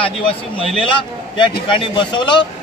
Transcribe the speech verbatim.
आदिवासी महिलेला त्या ठिकाणी बसवलं